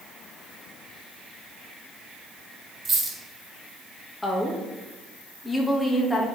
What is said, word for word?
Oh, you believe that